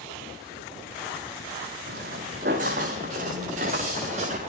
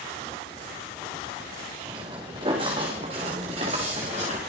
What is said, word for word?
(no speech)